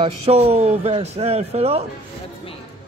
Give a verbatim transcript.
Show yourself, hello. That's me.